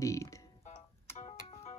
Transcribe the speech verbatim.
دید.